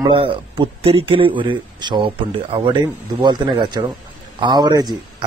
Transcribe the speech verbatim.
നമ്മളെ പുത്തരിക്കല് ഒരു ഷോപ്പുണ്ട്, അവിടെയും ഇതുപോലെ തന്നെ കച്ചവടം ആവറേജ്